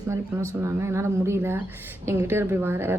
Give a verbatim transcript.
மாதிரி பண்ண சொன்னாங்க. என்னால் முடியல, எங்கள் வீட்டுக்காரர் போய் வர